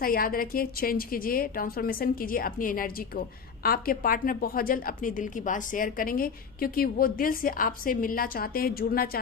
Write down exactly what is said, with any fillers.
तो याद रखिए, चेंज कीजिए, ट्रांसफॉर्मेशन कीजिए अपनी एनर्जी को। आपके पार्टनर बहुत जल्द अपनी दिल की बात शेयर करेंगे, क्योंकि वो दिल से आपसे मिलना चाहते हैं, जुड़ना चाहते हैं।